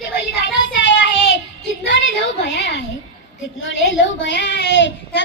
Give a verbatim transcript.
बलिदानों से आया है, कितनों ने लहू बहाया है, कितनों ने लहू बहाया है।